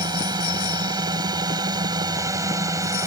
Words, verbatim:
(no speech)